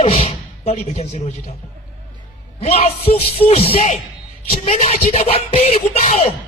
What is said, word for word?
palibe chanzero chitatu mwafufuze chimenachi takwambiri kubao